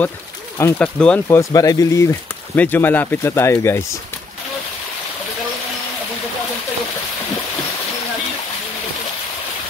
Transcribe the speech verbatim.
ang Takduan Falls, but I believe medyo malapit na tayo, guys.